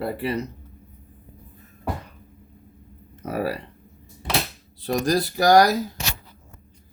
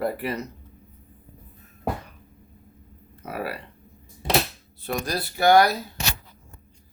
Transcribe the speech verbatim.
back in. All right. So this guy